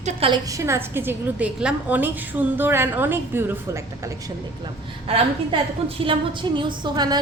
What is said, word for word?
একটা কালেকশন আজকে যেগুলো দেখলাম অনেক সুন্দর অ্যান্ড অনেক বিউটিফুল একটা কালেকশন দেখলাম। আর আমি কিন্তু এতক্ষণ ছিলাম হচ্ছে নিউ সোহানা